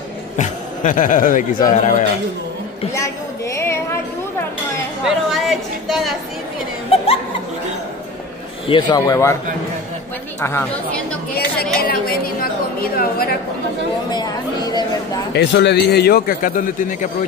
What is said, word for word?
Me quiso dar a hueva. Le ayudé, es ayuda, no es. Pero va de chistar así, miren. Y eso a huevar. Wendy, ajá. Yo siento que ese que la Wendy no ha comido ahora como come así, de verdad. Eso le dije yo, que acá es donde tiene que aprovechar.